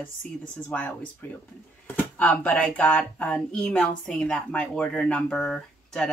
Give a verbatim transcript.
See, this is why I always pre-open. Um, but I got an email saying that my order number